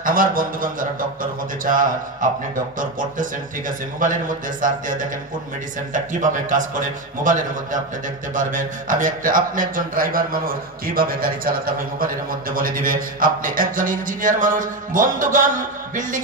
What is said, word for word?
আমার বন্ধুগণ যারা ডক্টর হতে চান, আপনি ডক্টর পড়তেছেন ঠিক আছে, মোবাইলের মধ্যে সার্চ দিয়ে দেখেন কোন মেডিসিনটা কিভাবে কাজ করে, মোবাইলের মধ্যে আপনি দেখতে পারবেন। আমি একটা আপনি একজন ড্রাইভার মানুষ, কিভাবে গাড়ি চালাতে হবে মোবাইলের মধ্যে বলে দিবে। আপনি একজন ইঞ্জিনিয়ার মানুষ, বন্ধুগণ বিল্ডিং